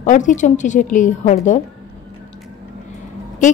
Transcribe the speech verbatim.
અડધી ચમચી જેટલી હળદર,